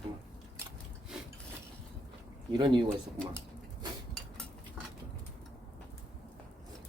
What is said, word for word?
이런 이유가 있었구만.